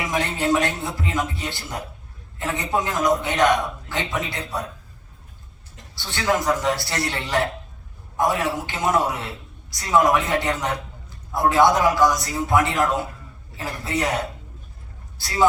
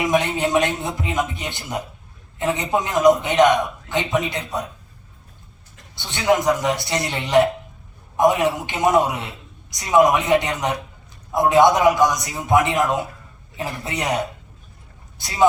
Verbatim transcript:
மேலையும் என் மேலையும் மிகப்பெரிய நம்பிக்கையை வச்சிருந்தார். எனக்கு எப்போவுமே நல்ல ஒரு கைடாக கைட் பண்ணிகிட்டே இருப்பார். சுசீந்திரன் சார் இந்த ஸ்டேஜில் இல்லை. அவர் எனக்கு முக்கியமான ஒரு சினிமாவில் வழிகாட்டியாக இருந்தார். அவருடைய ஆதரவால் காதல் செய்யும் பாண்டிய நாடும் எனக்கு பெரிய சினிமா